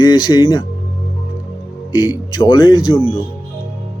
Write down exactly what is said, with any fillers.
এসেই না এই জলের জন্য